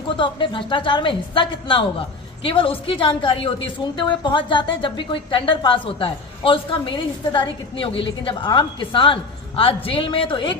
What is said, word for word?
को तो अपने भ्रष्टाचार में हिस्सा कितना होगा केवल उसकी जानकारी होती है, सुनते हुए पहुंच जाते हैं जब भी कोई टेंडर पास होता है और उसका मेरी हिस्सेदारी कितनी होगी। लेकिन जब आम किसान आज जेल में तो एक